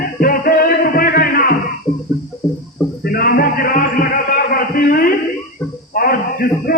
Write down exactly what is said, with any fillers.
दो सौ एक रुपए का इनाम। इनामों की राशि लगातार बढ़ती हुई और जिसको